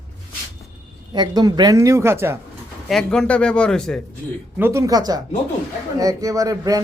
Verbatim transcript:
একদম brand new খাঁচা, এক ঘন্টা ব্যবহার হয়েছে, নতুন খাঁচা, নতুন একেবারে ব্র্যান্ড